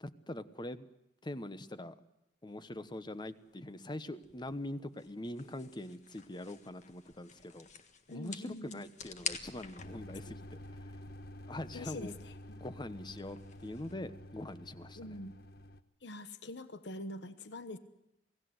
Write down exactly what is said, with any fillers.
だったらこれテーマにしたら面白そうじゃないっていうふうに最初難民とか移民関係についてやろうかなと思ってたんですけど、面白くないっていうのが一番の問題すぎて、あじゃあもうご飯にしようっていうのでご飯にしましたね。いや好きなことやるのが一番です。